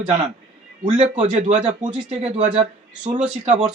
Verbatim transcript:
জানান। উল্লেখ্য যে দু হাজার পঁচিশ থেকে দু হাজার ষোলো শিক্ষাবর্ষ